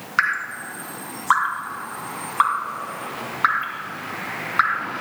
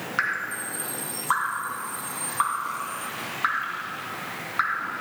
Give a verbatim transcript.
(no speech)